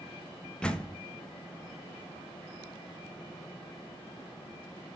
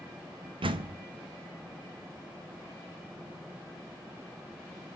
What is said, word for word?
(no speech)